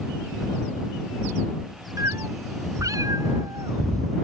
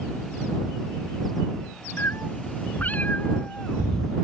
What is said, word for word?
(no speech)